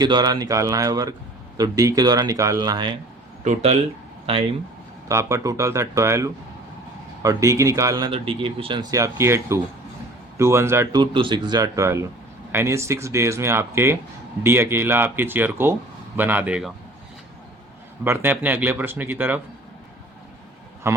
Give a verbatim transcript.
के दौरान निकालना है वर्क, तो डी के दौरान निकालना है टोटल टाइम, तो आपका टोटल था ट्वेल्व और डी की निकालना है तो डी की एफिशिएंसी आपकी है to, to one tsar to, to six tsar twelve, यानी सिक्स डेज में आपके डी अकेला आपके चेयर को बना देगा। बढ़ते हैं अपने अगले प्रश्न की तरफ।